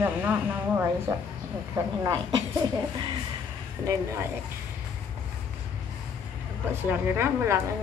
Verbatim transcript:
nó nó vậy sao phần này lên lại bớt giờ thì đó mới làm